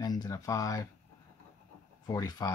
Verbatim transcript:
ends in a five, forty-five.